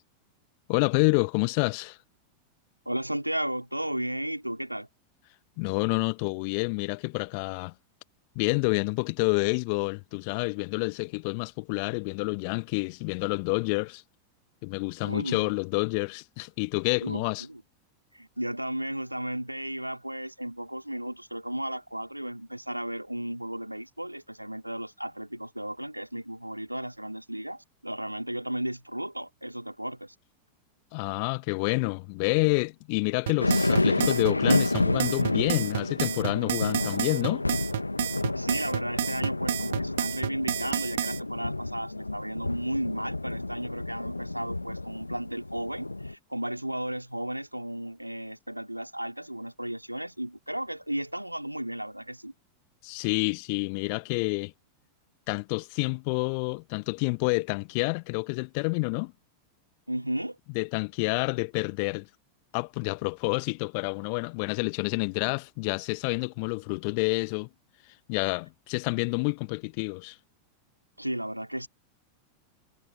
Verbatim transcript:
Hola Pedro, ¿cómo estás? Hola Santiago, ¿todo bien? ¿Y tú qué tal? No, no, no, todo bien. Mira que por acá viendo, viendo un poquito de béisbol, tú sabes, viendo los equipos más populares, viendo los Yankees, viendo los Dodgers, que me gustan mucho los Dodgers. ¿Y tú qué? ¿Cómo vas? Yo también justamente iba pues en pocos minutos, creo como a las cuatro iba a empezar a ver un juego de béisbol, especialmente de los Atléticos de Oakland, que es mi equipo favorito de las grandes ligas. Pero realmente yo también disfruto esos deportes. Ah, qué bueno. Ve, y mira que los Atléticos de Oakland están jugando bien. Hace temporada no jugaban tan bien, ¿no? Sí, la verdad este año pues es reivindicable. En temporadas pasadas le estaba yendo muy mal, pero este año creo que han empezado pues con un plantel joven, con varios jugadores jóvenes, con eh, expectativas altas y buenas proyecciones. Y creo que y están jugando muy bien, la verdad que sí. Sí, sí, mira que tanto tiempo, tanto tiempo de tanquear, creo que es el término, ¿no? Ujú. De tanquear, de perder a, de a propósito para una buena, buenas elecciones en el draft, ya se está viendo como los frutos de eso, ya se están viendo muy competitivos. Sí, la verdad que